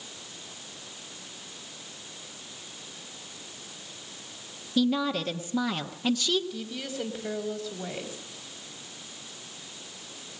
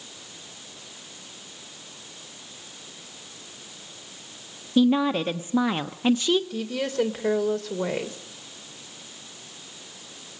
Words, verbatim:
He nodded and smiled, and she devious and perilous ways.